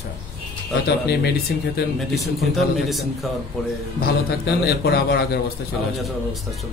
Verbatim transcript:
হয়তো আপনি মেডিসিন খেতেন, মেডিসিন খেতেন, মেডিসিন খাওয়ার পরে ভালো থাকতেন, এরপর আবার আগের অবস্থা চলে আসে।